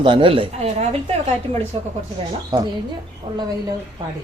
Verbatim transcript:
അല്ലേ രാവിലത്തെ കാറ്റും വെളിച്ചമൊക്കെ കുറച്ച് വേണം. അത് കഴിഞ്ഞ് ഉള്ള വെയില് പാടി